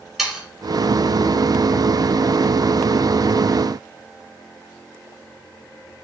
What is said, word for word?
(no speech)